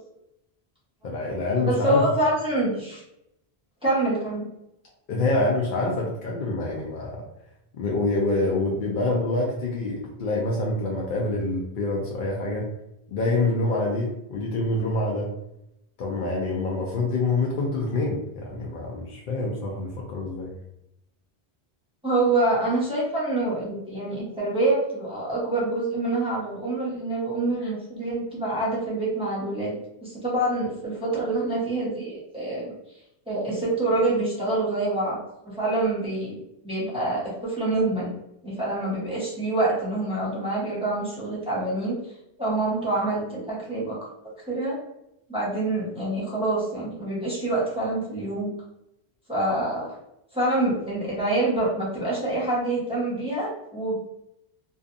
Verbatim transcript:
العيال مش بس هو عارفة. فعلا. كمل كمل. إن هي العيال مش عارفة تتكلم يعني مع م- و- و- وبيبقى أغلب الوقت تيجي تلاقي مثلا لما تقابل البيرنتس أو أي حاجة، ده يرمي اللوم على دي ودي ترمي اللوم على ده. طب ما يعني ما المفروض دي مهمتكم انتوا الاتنين يعني، ما مش فاهم بصراحة بيفكروا ازاي. هو انا شايفه انه ال- يعني التربيه بتبقى اكبر جزء منها على الام، لان الام المفروض هي اللي بتبقى قاعده في البيت مع الولاد. بس طبعا في الفتره اللي احنا فيها دي آه، آه، الست والراجل بيشتغلوا زي بعض، ففعلا بي بيبقى الطفل مهمل. يعني فعلا ما بيبقاش ليه وقت ان هم يقعدوا معاه، بيرجعوا من الشغل تعبانين. لو مامته عملت الاكل يبقى كتر خيرها. بعدين يعني خلاص، يعني ما بيبقاش فيه وقت فعلا في اليوم. ف فعلا ال- العيال ب- ما بتبقاش لاقي حد يهتم بيها.